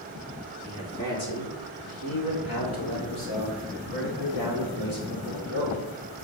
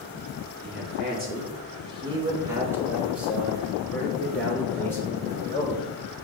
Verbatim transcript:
And fancied he would have to let himself vertically down the face of the road.